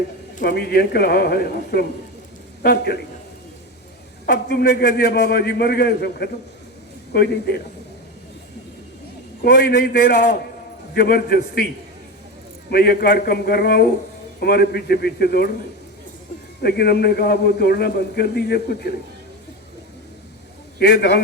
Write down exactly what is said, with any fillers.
Swami ji uncle हाँ है आश्रम सब चली गया। अब तुमने कह दिया बाबा जी मर गए सब खत्म, कोई नहीं दे रहा, कोई नहीं दे रहा। जबरदस्ती मैं ये कार्यक्रम कर रहा हूँ, हमारे पीछे पीछे दौड़ रहे, लेकिन हमने कहा वो दौड़ना बंद कर दीजिए, कुछ नहीं। ये धाम